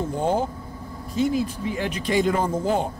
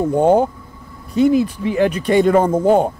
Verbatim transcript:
the law. He needs to be educated on the law.